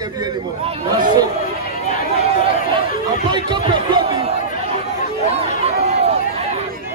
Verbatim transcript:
Anymore. That's it. I can't